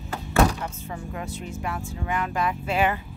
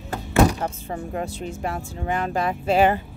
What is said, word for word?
Cups from groceries bouncing around back there.